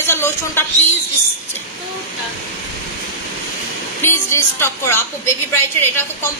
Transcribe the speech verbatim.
লোশনটা please please restock করো আপু। Baby ব্রাইটের এটা তো কম